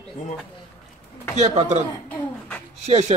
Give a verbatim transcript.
Qui est patronne? Chef.